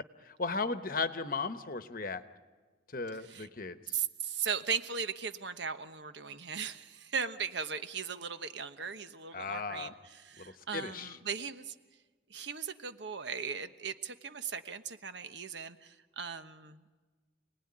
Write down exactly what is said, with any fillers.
Well, how would how'd your mom's horse react to the kids? So, thankfully, the kids weren't out when we were doing him him because, uh, he's a little bit younger, he's a little bit more green. Ah, little Um, skittish. but he was he was a good boy. It it took him a second to kinda ease in. Um